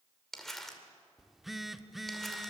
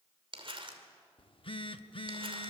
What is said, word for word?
(no speech)